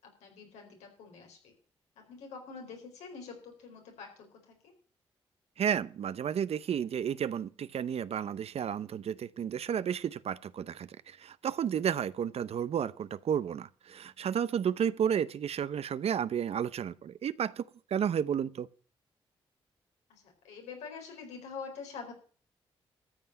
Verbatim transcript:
আপনার বিভ্রান্তিটা কমে আসবে। আপনি কি কখনো দেখেছেন এসব তথ্যের মধ্যে পার্থক্য থাকে? হ্যাঁ, মাঝে, মাঝেই দেখি যে এই যেমন টিকা নিয়ে বাংলাদেশি আর আন্তর্জাতিক নির্দেশনা বেশ কিছু পার্থক্য দেখা যায়। তখন দ্বিধা হয় কোনটা ধরবো আর কোনটা করব না। সাধারণত দুটোই পড়ে চিকিৎসকের সঙ্গে আমি আলোচনা করি। এই পার্থক্য কেন হয় বলুন তো? আচ্ছা, এই ব্যাপারে আসলে দ্বিধা হওয়াটা স্বাভাবিক।